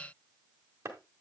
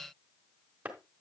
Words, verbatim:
(no speech)